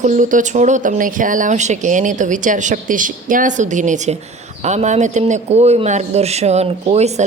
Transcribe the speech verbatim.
ખુલ્લું તો છોડો, તમને ખ્યાલ આવશે કે એની તો વિચાર શક્તિ ક્યાં સુધીની છે. આમાં અમે તેમને કોઈ માર્ગદર્શન, કોઈ